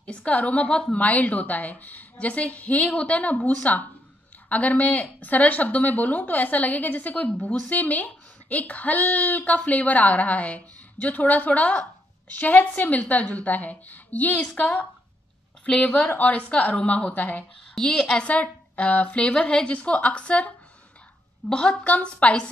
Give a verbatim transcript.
इसका अरोमा बहुत माइल्ड होता है। जैसे हे होता है ना भूसा, अगर मैं सरल शब्दों में बोलूं तो ऐसा लगेगा जैसे कोई भूसे में एक हल्का फ्लेवर आ रहा है जो थोड़ा थोड़ा शहद से मिलता जुलता है। ये इसका फ्लेवर और इसका अरोमा होता है। ये ऐसा फ्लेवर है जिसको अक्सर बहुत कम स्पाइसी